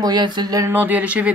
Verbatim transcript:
Voy a hacerle no dio el